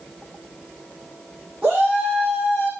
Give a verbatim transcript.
(no speech)